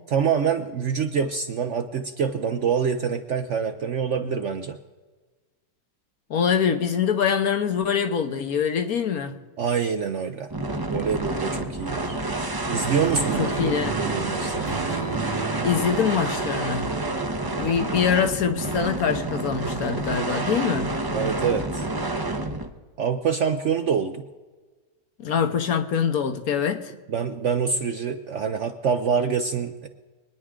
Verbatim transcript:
Tamamen vücut yapısından, atletik yapıdan, doğal yetenekten kaynaklanıyor olabilir bence. Olabilir. Bizim de bayanlarımız voleybolda iyi, öyle değil mi? Aynen öyle. Voleybolda çok iyiler. İzliyor musunuz Çok iyi. voleybol maçlarını? İzledim maçlarını. Bir, bir ara Sırbistan'a karşı kazanmışlardı galiba, değil mi? Evet, evet. Avrupa şampiyonu da olduk. Avrupa şampiyonu da olduk, evet. Ben ben o süreci, hani hatta Vargas'ın